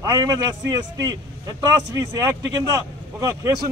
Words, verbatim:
ఆయన మీద SC ST atrocities act కింద ఒక కేసు